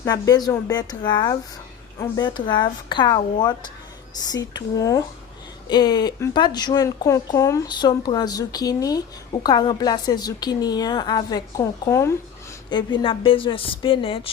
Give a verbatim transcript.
n'a besoin betterave, on betterave, carotte, citron et pas de joindre concombre, somme prend zucchini ou ka remplacer zucchini avec concombre et puis n'a besoin spinach